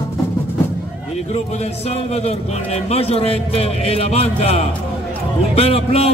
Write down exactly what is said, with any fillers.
Il gruppo del Salvador con Majoret e la banda. Un bel applauso.